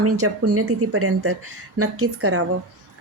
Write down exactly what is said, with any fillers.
स्वामींच्या पुण्यतिथीपर्यंत नक्कीच करावं.